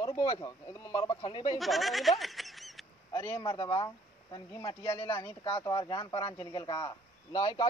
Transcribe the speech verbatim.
और बोवे खाओ एकदम मारबा खाने भाई बा अरे मर्दबा तन घी मटिया लेला नहीं त का तोर जान परान चल गेल का नहीं का